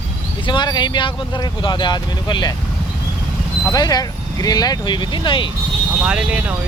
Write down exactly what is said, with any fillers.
इसे मारे कहीं भी आंख बंद करके खुदा दे आदमी निकल ले। अबे ग्रीन लाइट हुई भी थी नहीं, हमारे लिए ना हुई।